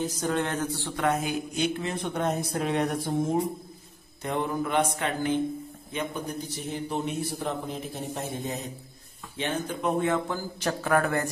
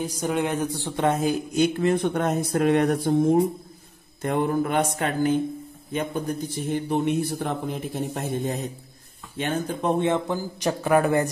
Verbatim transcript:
सरळ व्याजाचं सूत्र आहे, एकमेव सूत्र आहे सरळ व्याजाचं मूळ, त्यावरून रास काढणे, या पद्धतीचे हे दोन्ही सूत्र आपण या ठिकाणी पाहिलेले आहेत. यानंतर पाहूया आपण चक्राड व्याज.